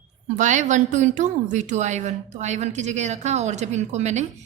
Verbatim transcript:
Y one two into we to I one, तो I one की जगह रखा और जब इनको मैंने